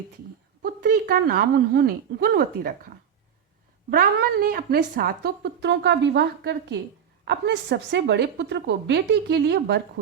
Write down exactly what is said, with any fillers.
थी। पुत्री का नाम उन्होंने गुणवती रखा। ब्राह्मण ने अपने सातों पुत्रों का विवाह करके अपने सबसे बड़े पुत्र को बेटी के लिए वर